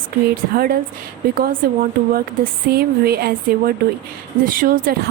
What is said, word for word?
creates hurdles because they want to work the same way as they were doing. This shows that